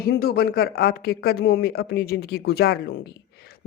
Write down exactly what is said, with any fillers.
हिंदू बनकर आपके कदमों में अपनी ज़िंदगी गुजार लूँगी।